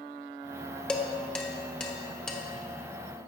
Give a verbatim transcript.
(no speech)